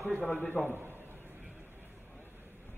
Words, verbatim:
Ça va le détendre.